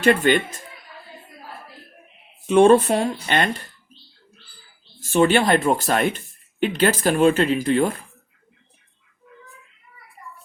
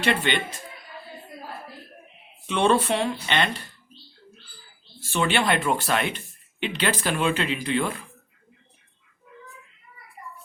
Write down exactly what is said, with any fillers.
with chloroform and sodium hydroxide, it gets converted into your